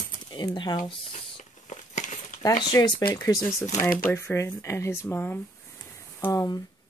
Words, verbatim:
in the house. Last year I spent Christmas with my boyfriend and his mom. Um,